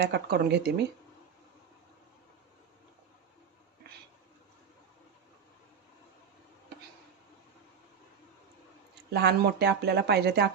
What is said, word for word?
Cut करून घेते मी. लहान मोठे आपल्याला पाहिजे त्या